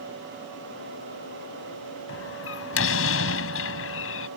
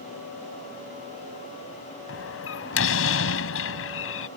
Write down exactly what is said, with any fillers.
(no speech)